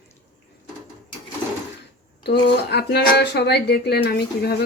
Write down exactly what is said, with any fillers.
তো আপনারা সবাই দেখলেন আমি কিভাবে